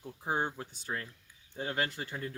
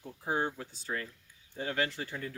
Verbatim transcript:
curve with the string that eventually turned into